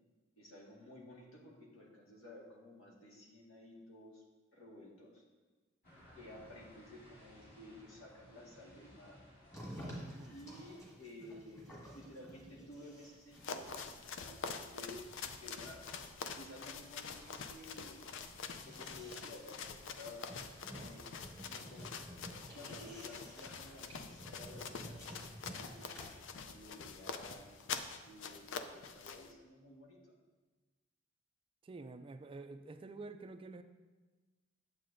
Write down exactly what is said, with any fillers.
Es algo muy bonito porque tú alcanzas a ver como más de cien ahí todos revueltos. Eh, aprendes de cómo es que ellos sacan la sal del mar y eh, literalmente tú ves ese entorno de, de mar. Y es algo muy bonito que, que se puede trabajar bueno, digamos que como la conquista europea y, y, y es muy bonito. Sí, me- me- eh, este lugar creo que lo